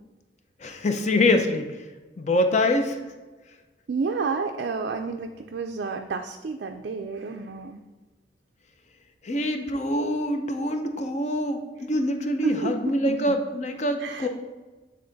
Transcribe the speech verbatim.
Seriously, both eyes? Yeah, uh, I mean, like it was uh, dusty that day. I don't know. Hey bro, don't go. You literally hug me like a like a